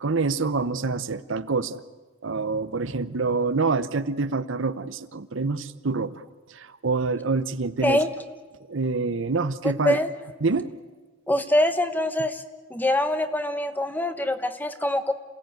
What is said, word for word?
con eso vamos a hacer tal cosa. O, por ejemplo, no, es que a ti te falta ropa, listo, compremos tu ropa. O, o el siguiente okay. mes, eh, no, es que ¿Usted, dime. Ustedes entonces llevan una economía en conjunto y lo que hacen es como